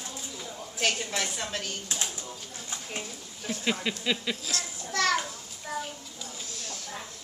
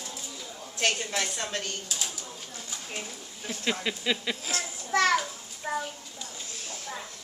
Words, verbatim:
taken by somebody. Okay.